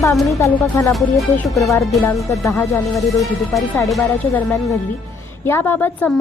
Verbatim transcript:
बामणी तालुका खानापूर येथे शुक्रवार दिनांक दहा जानेवारी रोजी दुपारी साडेबाराच्या दरम्यान घडली। याबाबत